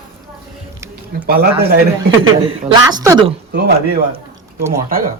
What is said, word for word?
पाला तर direct last तो तो भारी आहे तो मोठा का